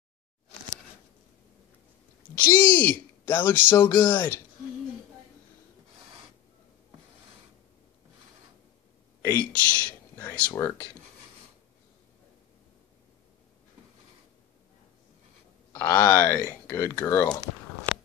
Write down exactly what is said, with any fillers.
Gee, that looks so good. H, nice work. I, good girl.